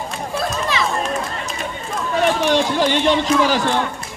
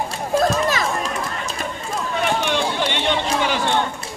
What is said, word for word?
출발할까요? 제가 얘기하면 출발하세요.